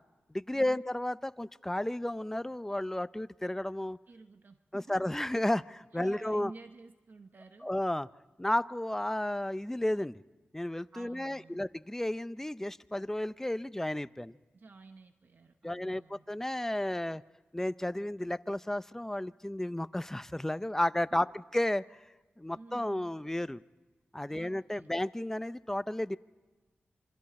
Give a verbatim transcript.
Degree అయిన తర్వాత కొంచెం ఖాళీగా ఉన్నారు. వాళ్ళు అటు ఇటు తిరగడము, తిరుగుతాం. ఆహ్, సరదాగా అలా వెళ్ళడం. ఎంజాయ్ చేస్తూ ఉంటారు. ఆ! నాకు ఆహ్, ఇది లేదండి. నేను వెళ్తూనే అవునా! ఇలా డిగ్రీ అయింది. జస్ట్ పది రోజులకే ఎళ్లి జాయిన్ అయిపోయాను. జాయిన్ అయిపోయారు. జాయిన్ అవునా! అయిపోతేనే నేను చదివింది లెక్కల శాస్త్రం, వాళ్ళిచ్చింది మొక్కల శాస్త్రంలాగా ఆక టాపిక్కే మొత్తం హ్మ్. వేరు. అదేంటంటే ఓకే. బ్యాంకింగ్ అనేది టోటల్లీ డి